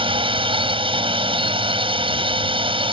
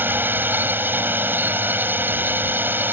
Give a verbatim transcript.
(no speech)